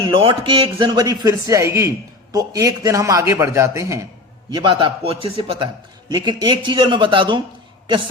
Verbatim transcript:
लौट के एक जनवरी फिर से आएगी तो एक दिन हम आगे बढ़ जाते हैं, ये बात आपको अच्छे से पता है। लेकिन एक चीज और मैं बता दूं कि